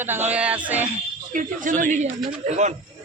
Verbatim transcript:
ডাঙৰ আছে